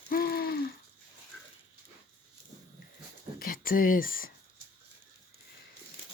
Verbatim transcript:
Look at this.